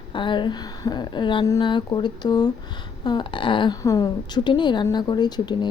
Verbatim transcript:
আর রান্না করে তো ছুটি নেই, রান্না করেই ছুটি নেই।